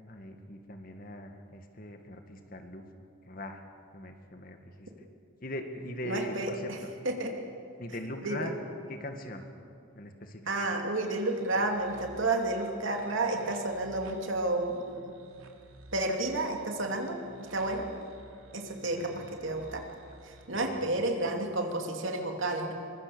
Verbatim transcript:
Y, y también a este artista Lu, Ra, que me, que me dijiste. Y de, y de, por ejemplo, y de Luke Ra, ¿qué canción en específico? Ah, uy, de Luke Ra, me gustan todas de Luke Ra, está sonando mucho Perdida, está sonando, está bueno, eso te capaz que te va a gustar. No esperes grandes composiciones vocales,